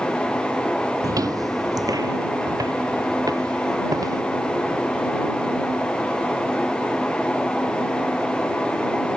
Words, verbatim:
(no speech)